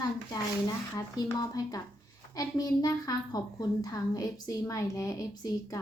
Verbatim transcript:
กำลังใจนะคะที่มอบให้กับแอดมินนะคะขอบคุณทั้ง เอฟ ซี ใหม่และ เอฟ ซี เก่า